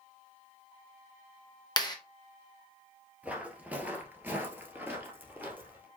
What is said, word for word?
(no speech)